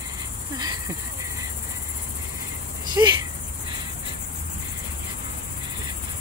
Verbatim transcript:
She